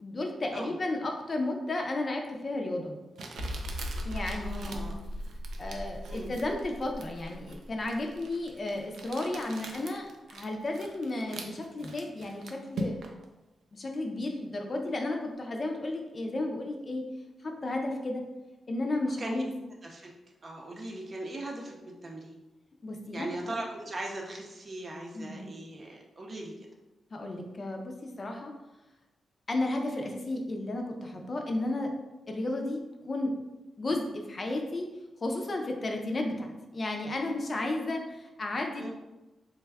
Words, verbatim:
دول آه. تقريبًا أكتر مدة أنا لعبت فيها رياضة. يعني آه. آآ إمم. التزمت لفترة، يعني كان عاجبني آآ إصراري على إن أنا هالتزم بشكل ثابت يعني بشكل بشكل كبير للدرجة دي، لإن أنا كنت ح زي ما تقول لِك إيه، زي ما باقول لِك إيه، حاطة هدف كده إن أنا مش وكان إيه عايز هدفِك؟ آه، قولي لي كان إيه هدفِك من التمرين؟ بُصّي يعني يا ترى كنتِ عايزة تخسّي، عايزة اهم. إيه؟ قولي لي كده. هاقول لِك، بُصّي الصراحة أنا الهدف الأساسي اللي أنا كنت حاطاه إن أنا الرياضة دي تكون جزء في حياتي، خصوصًا في التلاتينات بتاعتي، يعني أنا مش عايزة أعدّي إمم.